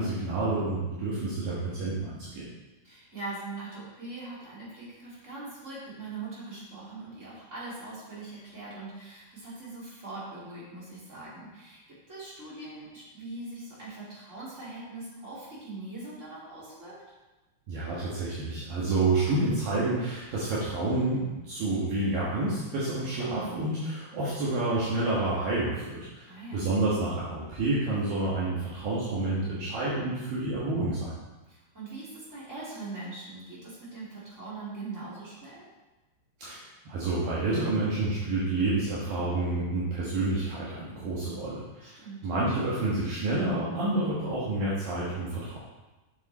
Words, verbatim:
Signale und Bedürfnisse der Patienten einzugehen. Ja, also nach der O P hat eine Pflegekraft ganz ruhig mit meiner Mutter gesprochen und ihr auch alles ausführlich erklärt und das hat sie sofort beruhigt, muss ich sagen. Gibt es Studien, wie sich so ein Vertrauensverhältnis auf die Genesung danach auswirkt? Ja, tatsächlich. Also Studien zeigen, dass Vertrauen zu weniger Angst, besserem Schlaf und oft sogar schnellerer Heilung führt. Ah ja. Besonders nach einer O P kann so ein Vertrauensmoment entscheidend für die Erholung sein. Und wie ist es bei älteren Menschen? Geht es mit dem Vertrauen dann genauso schnell? Also bei älteren Menschen spielt Lebenserfahrung und Persönlichkeit eine große Rolle. Stimmt. Manche öffnen sich schneller, andere brauchen mehr Zeit und Vertrauen.